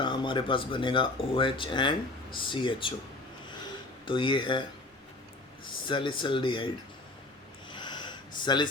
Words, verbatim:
हमारे पास बनेगा O H and C H O. तो ये है सैलिसिल्डिहाइड।